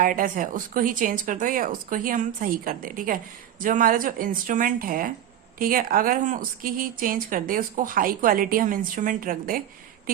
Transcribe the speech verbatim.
आर्टिस है उसको ही चेंज कर दो या उसको ही हम सही कर दे, ठीक है। जो हमारा जो इंस्ट्रूमेंट है, ठीक है, अगर हम उसकी ही चेंज कर दे, उसको हाई क्वालिटी हम इंस्ट्रूमेंट रख दे,